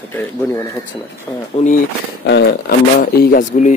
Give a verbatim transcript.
এটা বনিবনা হচ্ছে না। উনি আমরা এই গাছগুলি